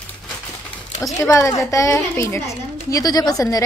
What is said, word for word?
उसके बाद आ जाता है पीनट्स। ये तुझे पसंद है?